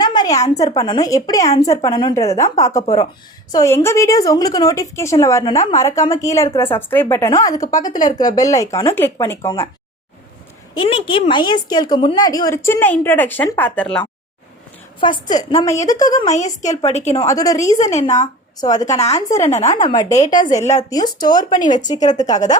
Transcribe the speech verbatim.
என்ன மாதிரி ஆன்சர் பண்ணணும், எப்படி ஆன்சர் பண்ணணுன்றதை தான் பார்க்க போகிறோம். ஸோ எங்கள் வீடியோஸ் உங்களுக்கு நோட்டிஃபிகேஷனில் வரணும்னா மறக்காமல் கீழே இருக்கிற சப்ஸ்கிரைப் பட்டனும் அதுக்கு பக்கத்தில் இருக்கிற பெல் ஐக்கானும் கிளிக் பண்ணிக்கோங்க. இன்றைக்கி மைஎஸ்கியூஎல்க்கு முன்னாடி ஒரு சின்ன இன்ட்ரடக்ஷன் பார்த்துடலாம். ஃபஸ்ட்டு நம்ம எதுக்காக மைஎஸ்கியூஎல் படிக்கணும், அதோட ரீசன் என்ன? ஸோ அதுக்கான ஆன்சர் என்னென்னா, நம்ம டேட்டாஸ் எல்லாத்தையும் ஸ்டோர் பண்ணி வச்சுக்கிறதுக்காக தான்